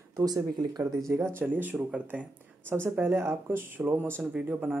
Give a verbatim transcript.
तो उसे भी क्लिक कर दीजिएगा। चलिए शुरू करते हैं। सबसे पहले आपको स्लो मोशन वीडियो बनाने